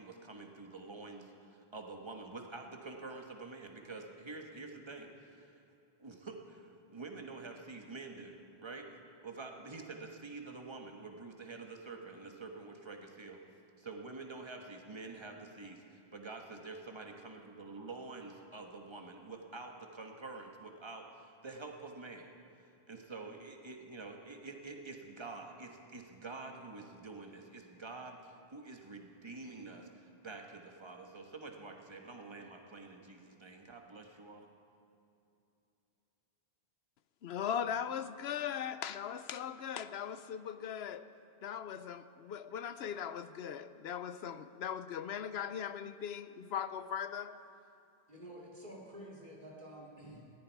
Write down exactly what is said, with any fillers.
was coming through the loins of the woman without the concurrence of a man. Because here's here's the thing. Women don't have seeds, men do, right? Without, he said the seed of the woman would bruise the head of the serpent, and the serpent would strike his heel. So women don't have seeds, men have the seeds. But God says there's somebody coming through the loins of the woman without the concurrence, without the help of man. And so, it, it, you know, it, it, it's God. It's, it's God who is doing this. It's God who is redeeming us back to the Father. So, so much more I can say, but I'm going to land my plane in Jesus' name. God bless you all. Oh, that was good. That was so good. That was super good. That was, um, when I tell you that was good, that was some, that was good. Man of God, do you have anything before I go further? You know, it's so crazy that, um,